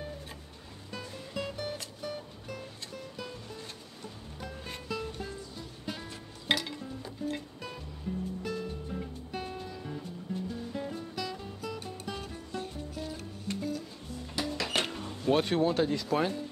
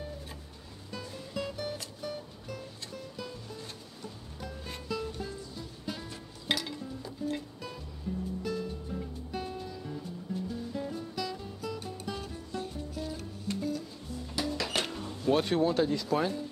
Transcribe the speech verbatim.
What you want at this point